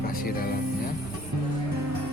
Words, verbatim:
Kasih dalamnya.